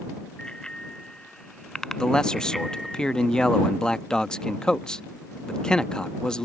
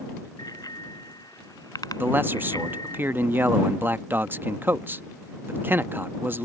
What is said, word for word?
The lesser sort appeared in yellow and black dogskin coats, but Kennicott was